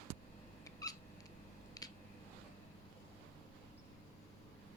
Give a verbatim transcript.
(no speech)